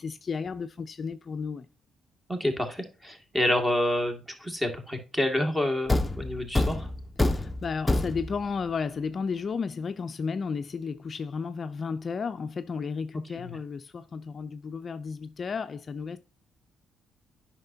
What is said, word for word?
C'est ce qui a l'air de fonctionner pour nous, ouais. OK, parfait et alors, heu, du coup, c'est à peu près quelle heure, heu, au niveau du soir? Bah, alors ça dépend, heu, voilà, ça dépend des jours, mais c'est vrai qu'en semaine, on essaie de les coucher vraiment vers vingt heures. En fait, on les OK, récupère, heu, ouais. le soir quand on rentre du boulot vers dix-huit heures et ça nous laisse